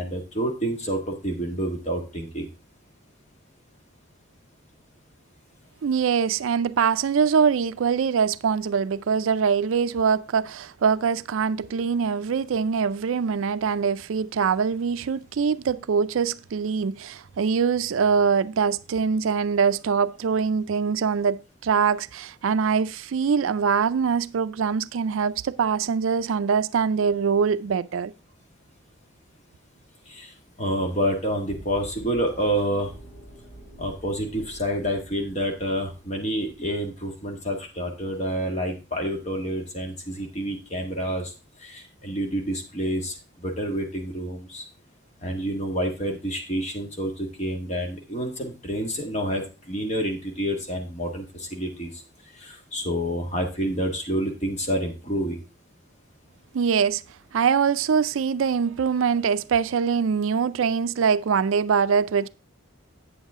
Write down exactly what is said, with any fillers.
and uh, throw things out of the window without thinking. Yes, and the passengers are equally responsible because the railways work uh, workers can't clean everything every minute. And if we travel, we should keep the coaches clean, uh, use uh, dustbins, and uh, stop throwing things on the tracks. And I feel awareness programs can help the passengers understand their role better. Uh, but on the possible uh, uh, positive side, I feel that uh, many improvements have started, uh, like bio toilets and C C T V cameras, L E D displays, better waiting rooms, and you know Wi-Fi at the stations also came, and even some trains now have cleaner interiors and modern facilities. So I feel that slowly things are improving. Yes, I also see the improvement, especially in new trains like Vande Bharat, which